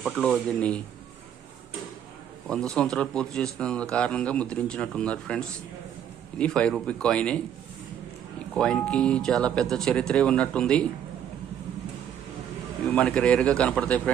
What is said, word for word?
అప్పట్లో దీన్ని వంద సంవత్సరాలు పూర్తి చేస్తున్న కారణంగా ముద్రించినట్టున్నారు ఫ్రెండ్స్. ఇది ఫైవ్ రూపీ కాయినే. ఈ కాయిన్కి చాలా పెద్ద చరిత్రే ఉన్నట్టుంది. ఇవి మనకి రేరుగా కనపడతాయి ఫ్రెండ్స్.